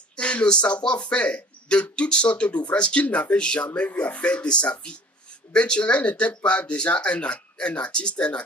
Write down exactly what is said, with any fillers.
et le savoir-faire de toutes sortes d'ouvrages qu'il n'avait jamais eu à faire de sa vie. Bethuel n'était pas déjà un, un artiste, un